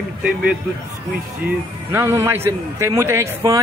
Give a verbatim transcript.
Tem medo do desconhecido. Não, não, mas tem muita gente fã.